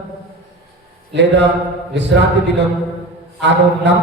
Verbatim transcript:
లేదా విశ్రాంతి దినం అను